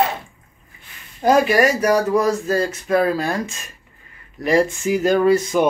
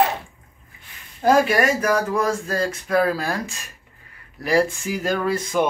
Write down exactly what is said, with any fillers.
Okay, that was the experiment. Let's see the result.